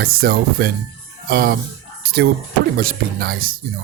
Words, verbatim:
myself and um, still pretty much be nice, you know.